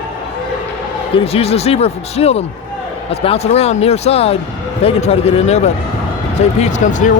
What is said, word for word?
Giddings using the zebra to shield him. That's bouncing around near side. They can try to get in there, but Saint Pete's comes near.